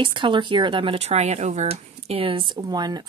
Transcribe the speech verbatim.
base color here that I'm going to try it over is one